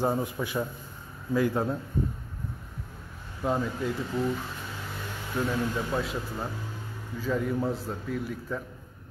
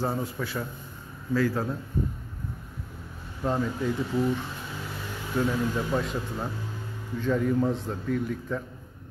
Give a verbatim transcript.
Zanuspaşa Meydanı rahmetli Edip Uğur döneminde başlatılan Yücel Yılmaz'la birlikte